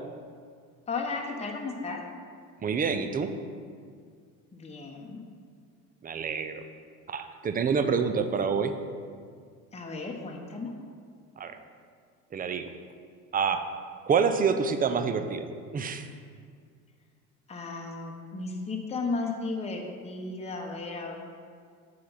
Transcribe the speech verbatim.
Hola, ¿qué tal? ¿Cómo estás? Muy bien, ¿y tú? Bien. Me alegro. Ah, te tengo una pregunta para hoy. A ver, cuéntame. A ver, te la digo. Ah, ¿cuál ha sido tu cita más divertida? Ah, mi cita más divertida, a ver, a ver.